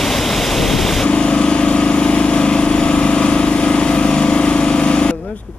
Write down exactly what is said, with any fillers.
Знаешь,